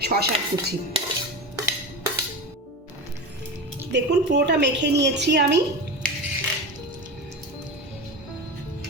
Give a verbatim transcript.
শসা কুচি। দেখুন পুরোটা মেখে নিয়েছি আমি।